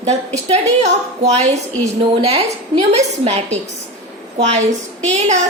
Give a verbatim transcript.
The study of coins is known as numismatics. Coins tell us